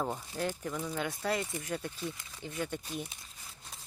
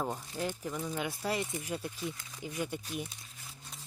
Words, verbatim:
Бачите, воно наростає і вже такі, і вже такі